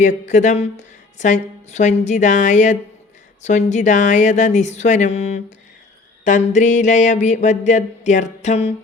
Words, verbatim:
വ്യക്തം സ്വഞ്ചിതായ സ്വഞ്ചിതായത നിസ്വനം തന്ത്രീലയബദ്ധ്യർത്ഥം